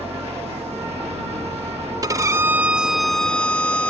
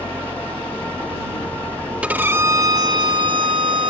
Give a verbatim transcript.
(no speech)